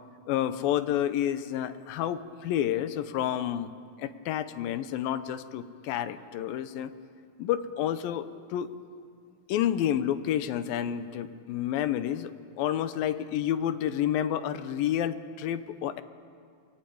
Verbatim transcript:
Uh, further is uh, how players from attachments, uh, not just to characters, uh, but also to in-game locations and uh, memories, almost like you would remember a real trip or